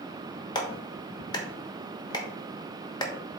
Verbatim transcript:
(no speech)